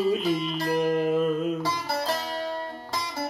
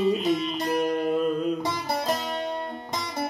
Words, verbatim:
لله.